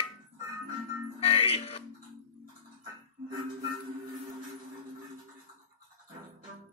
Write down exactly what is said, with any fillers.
Hey!